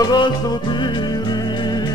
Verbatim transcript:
subiri